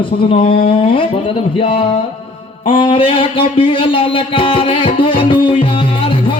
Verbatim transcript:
सजनो भैया आरे कभी ललकारे दोनों यार